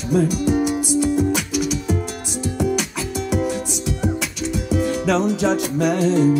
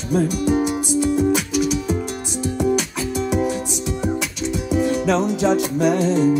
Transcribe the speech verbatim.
Don't judge me.